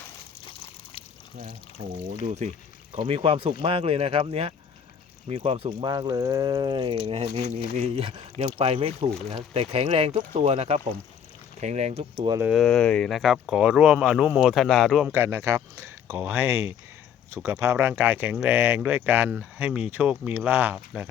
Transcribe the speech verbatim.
นะโหดูสิเขามีความสุขมากเลยนะครับเนี้ยมีความสุขมากเลยนี่นี่นี่ยังไปไม่ถูกนะครับแต่แข็งแรงทุกตัวนะครับผมแข็งแรงทุกตัวเลยนะครับขอร่วมอนุโมทนาร่วมกันนะครับขอให้สุขภาพร่างกายแข็งแรงด้วยกันให้มีโชคมีลาภนะครับ